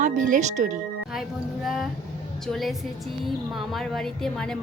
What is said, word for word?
Village story. High বন্ধুরা, চলে এসেছি মামার বাড়িতে, মানে